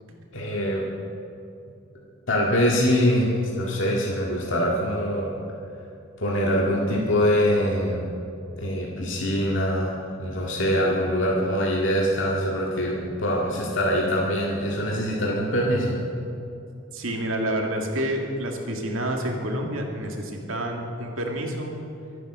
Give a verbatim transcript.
Eh, Tal vez si, no sé, si me gustara como poner algún tipo de eh, piscina, no sé, algún lugar como ahí de descanso para que podamos estar ahí también. ¿Eso necesita algún permiso? Sí, mira, la verdad es que las piscinas en Colombia necesitan un permiso